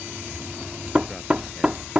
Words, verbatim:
drop his head.